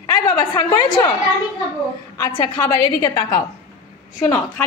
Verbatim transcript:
এই বাবা স্নান করেছো? আচ্ছা খাবার, এদিকে তাকাও, শোনো।